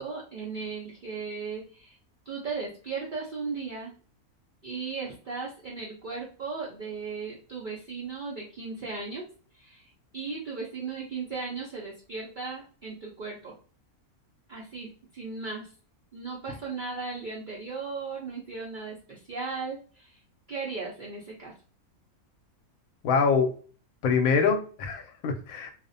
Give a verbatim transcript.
en el que tú te despiertas un día y estás en el cuerpo de tu vecino de quince años y tu vecino de quince años se despierta en tu cuerpo, así, sin más. No pasó nada el día anterior, no hicieron nada especial. ¿Qué harías en ese caso? Wow, primero